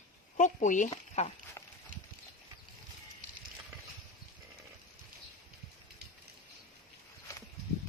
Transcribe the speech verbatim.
คลุกปุ๋ยค่ะ